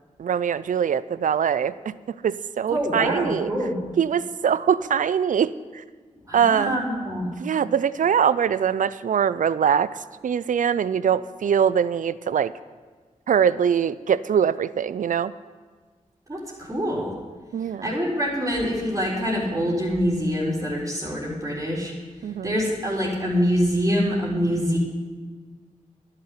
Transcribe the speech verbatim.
Romeo and Juliet, the ballet. It was so oh, tiny. Wow. He was so tiny. Um, yeah, the Victoria Albert is a much more relaxed museum, and you don't feel the need to like hurriedly get through everything, you know? That's cool. Yeah. I would recommend, if you like kind of older museums that are sort of British, mm-hmm. there's a, like a museum of muse